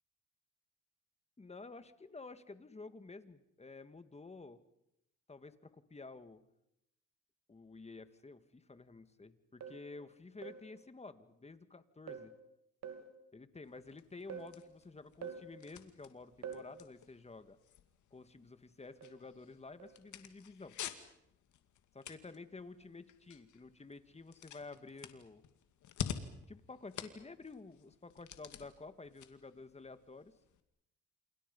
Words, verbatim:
Não, eu acho que não, acho que é do jogo mesmo. É, mudou, talvez para copiar o, o E A F C, o FIFA, né? Eu não sei. Porque o FIFA ele tem esse modo, desde o quatorze. Ele tem, mas ele tem o modo que você joga com os times mesmo, que é o modo temporadas, aí você joga com os times oficiais, com os jogadores lá e vai subindo de divisão. Só que ele também tem o Ultimate Team, e no Ultimate Team você vai abrir no... Tipo pacotinho, que nem abrir os pacotes do álbum da Copa, aí vê os jogadores aleatórios.